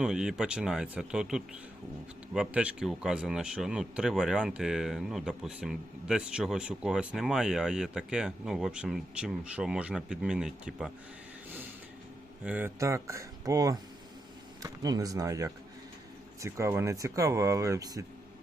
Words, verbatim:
Ну і починається. То тут в аптечці указано, що ну, три варіанти, ну, допустим, десь чогось у когось немає, а є таке, ну, в общем, чим що можна підмінити, типа. Е, так, по, ну, не знаю як, цікаво, не цікаво, але всі